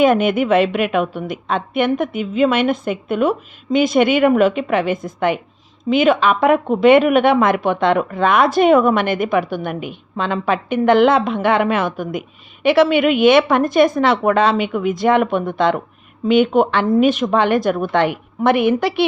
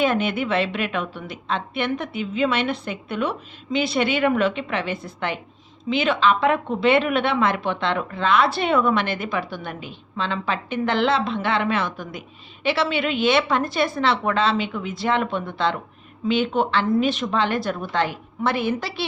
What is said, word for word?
అనేది వైబ్రేట్ అవుతుంది. అత్యంత దివ్యమైన శక్తులు మీ శరీరంలోకి ప్రవేశిస్తాయి. మీరు అపర కుబేరులుగా మారిపోతారు. రాజయోగం అనేది పడుతుందండి. మనం పట్టిందల్లా బంగారమే అవుతుంది. ఇక మీరు ఏ పని చేసినా కూడా మీకు విజయాలు పొందుతారు. మీకు అన్ని శుభాలే జరుగుతాయి. మరి ఇంతకీ